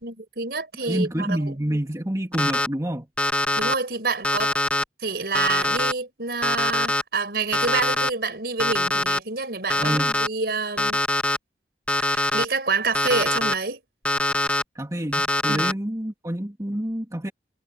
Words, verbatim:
Ừm, thứ nhất thì Đêm cưới thì mình mình sẽ không đi cùng được, đúng không? Đúng rồi, thì bạn có thể là đi, a, à, ngày ngày thứ Ba, thứ Tư bạn đi với mình thì ngày thứ nhất này bạn có thể đi, ơ đi các quán cà phê ở trong đấy. Cà phê, ở đấy có những, ưm, cà phê